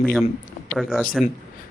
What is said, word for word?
M Prakashan